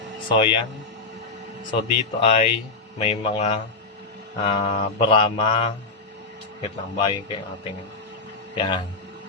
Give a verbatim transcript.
So yan. So dito ay may mga uh, Brahma. Wait lang, bayin ko yung ating yan.